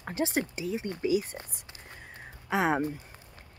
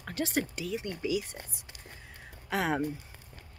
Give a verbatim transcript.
on just a daily basis. Um,